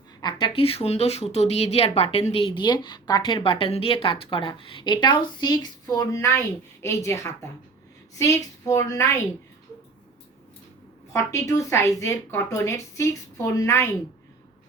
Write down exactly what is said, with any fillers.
একটা কি সুন্দর সুতো দিয়ে দিয়ে আর বাটন দিয়ে দিয়ে কাঠের বাটন দিয়ে কাজ করা। এটাও সিক্স ফোর নাইন, এই যে হাতা six four nine, forty two সাইজের কটনের সিক্স ফোর নাইন,